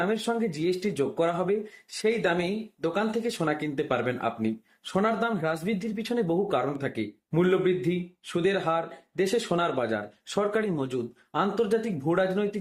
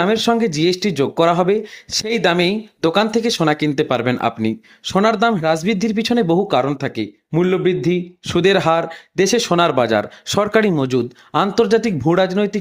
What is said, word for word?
দামের সঙ্গে জিএসটি যোগ করা হবে সেই দামেই দোকান থেকে সোনা কিনতে পারবেন আপনি। সোনার দাম হ্রাস বৃদ্ধির পিছনে বহু কারণ থাকে। মূল্যবৃদ্ধি, সুদের হার, দেশে সোনার বাজার, সরকারি মজুদ, আন্তর্জাতিক ভূ রাজনৈতিক